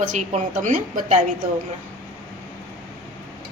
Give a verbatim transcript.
પછી પણ હું તમને બતાવી દઉં હમણાં।